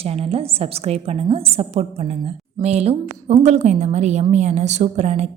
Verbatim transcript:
சேனலை சப்ஸ்கிரைப் பண்ணுங்கள், சப்போர்ட் பண்ணுங்கள். மேலும் உங்களுக்கும் இந்த மாதிரி எம்மியான சூப்பரான